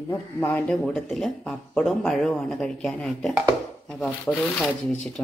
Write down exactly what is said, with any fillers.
പിന്നെ ഉമ്മാവിൻ്റെ കൂട്ടത്തിൽ പപ്പടവും പഴവുമാണ് കഴിക്കാനായിട്ട്. പപ്പടവും കാച്ചി വെച്ചിട്ടുണ്ട്.